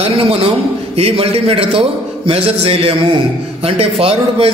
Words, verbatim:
దాన్ని మనం ఈ మల్టీమీటర్తో మెజర్ చేయలేము. అంటే ఫార్వర్డ్ బైస్